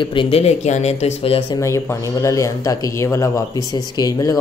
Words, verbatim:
परिंदे लेके आने हैं, तो इस वजह से मैं ये पानी वाला ले आया ताकि ये वाला वापस से स्टेज में लगा